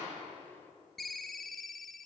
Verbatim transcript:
(no speech)